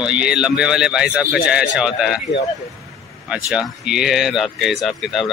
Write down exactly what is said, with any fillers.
ये लंबे वाले भाई साहब का चाय अच्छा होता है। अच्छा, ये है रात का हिसाब किताब।